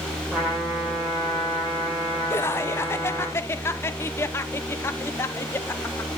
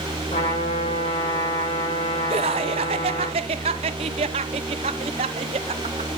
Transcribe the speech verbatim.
(no speech)